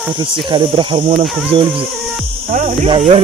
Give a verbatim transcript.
فتسي خالي برا حرمونا نخبزوا البزة